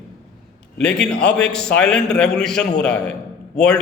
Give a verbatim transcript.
लेकिन अब एक साइलेंट रेवोल्यूशन हो रहा है वर्ल्ड